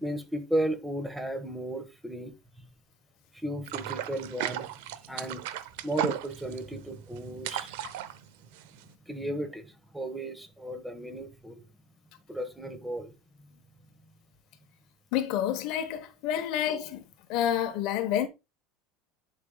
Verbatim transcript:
means people would have more free, few physical bond, and more opportunity to push creativity, hobbies, or the meaningful personal goal. Because like when life uh, like when